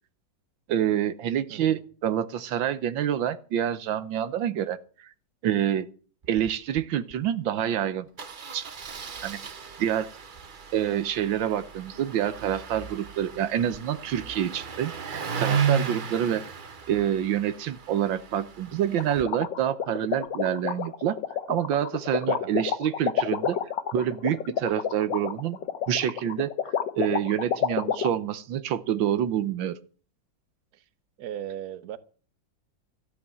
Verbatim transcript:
E, hele Hı hı. ki Galatasaray genel olarak diğer camialara göre e, eleştiri kültürünün daha yaygın. Hani diğer e, şeylere baktığımızda diğer taraftar grupları, yani en azından Türkiye içinde taraftar grupları ve e, yönetim olarak baktığımızda genel olarak daha paralel ilerleyen yapılar. Ama Galatasaray'ın o Aha. eleştiri kültüründe böyle büyük bir taraftar grubunun bu şekilde e, yönetim yanlısı olmasını çok da doğru bulmuyorum. Ee, ben